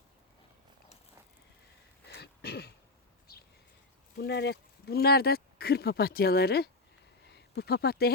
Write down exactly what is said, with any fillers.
Bunlar, bunlar da kır papatyaları. Bu papatya